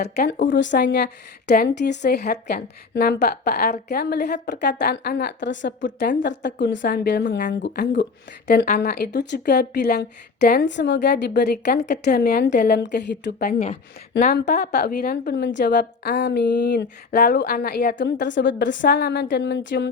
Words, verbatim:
urusannya dan disehatkan. Nampak Pak Arga melihat perkataan anak tersebut dan tertegun sambil mengangguk-angguk. Dan anak itu juga bilang, dan semoga diberikan kedamaian dalam kehidupannya. Nampak Pak Wiran pun menjawab, amin. Lalu anak yatim tersebut bersalaman dan mencium